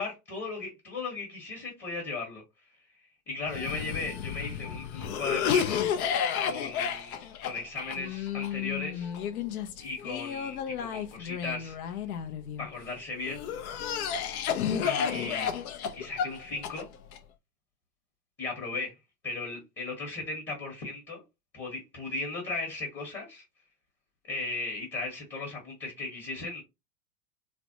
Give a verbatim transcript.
todo lo que, todo lo que quisieses podías llevarlo. Y claro, yo me llevé, yo me hice un, un cuaderno con, con exámenes anteriores y con, y con cositas right para acordarse bien. Y, y saqué un cinco y aprobé. Pero el, el otro setenta por ciento, pudi- pudiendo traerse cosas eh, y traerse todos los apuntes que quisiesen,